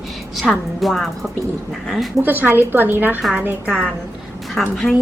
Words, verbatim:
ฉ่ำวาวเข้าไปอีกนะมุกจะใช้ลิปตัวนี้นะคะในการทำให้